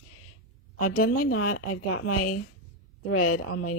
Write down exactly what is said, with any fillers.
I've done my knot. I've got my thread on my